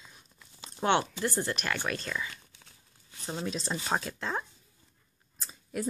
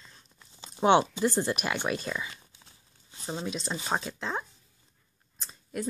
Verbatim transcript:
Well, this is a tag right here. So let me just unpocket that. Isn't